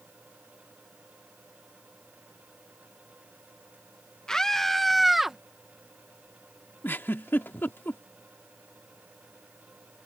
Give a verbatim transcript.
Ah!